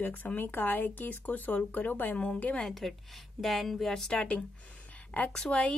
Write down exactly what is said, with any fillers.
Exam में कहा है कि इसको सॉल्व करो bye मोंगे method. Then we are starting. X Y